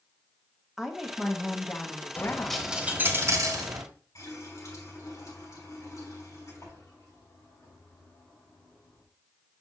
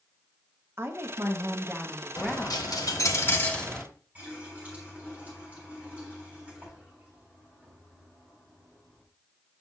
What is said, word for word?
I make my home down in the ground.